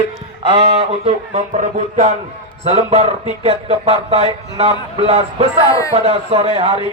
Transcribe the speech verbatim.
uh, untuk memperebutkan selembar tiket ke partai enam belas besar pada sore hari